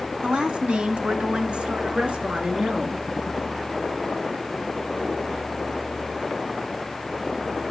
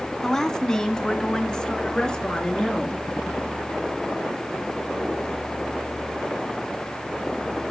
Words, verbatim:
The last name, we're going to start a restaurant in Italy.